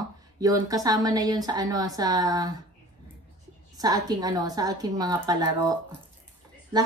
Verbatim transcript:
Yun, kasama na yun sa ano, sa sa aking ano, sa aking mga palaro.